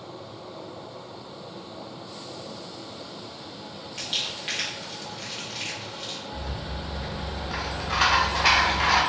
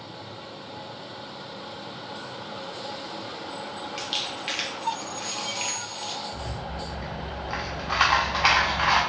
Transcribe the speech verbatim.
(no speech)